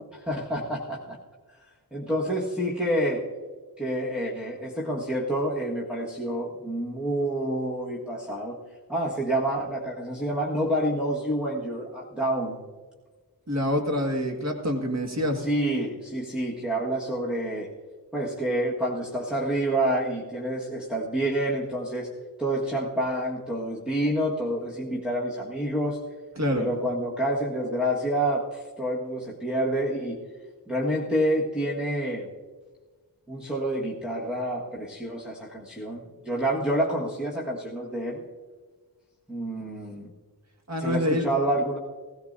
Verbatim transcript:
Entonces sí que, que eh, este concierto eh, me pareció muy pasado. Ah, se llama, la canción se llama Nobody Knows You When You're Down. La otra de Clapton que me decías. Sí, sí, sí, que habla sobre, pues que cuando estás arriba y tienes, estás bien, entonces todo es champán, todo es vino, todo es invitar a mis amigos. Claro. Pero cuando caes en desgracia, pf, todo el mundo se pierde y realmente tiene un solo de guitarra preciosa esa canción. Yo la, yo la conocía, esa canción no es de él. Mm, Ah, ¿sí no la he es de él. escuchado alguna?